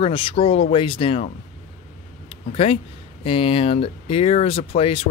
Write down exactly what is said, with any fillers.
We're going to scroll a ways down. Okay? And here is a place where